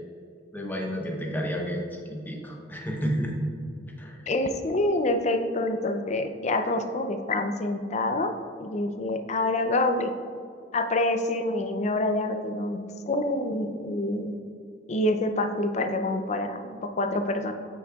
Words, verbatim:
Me imagino que te caería bien chiquitico. Eh, sí, en efecto, entonces ya todos como que estaban sentados y yo dije, ahora como que aprecien mi, mi obra de arte, ¿no? Mi diseño y, y ese pastel parece como para, para cuatro personas.